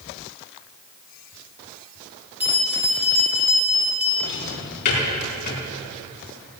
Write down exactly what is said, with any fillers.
(no speech)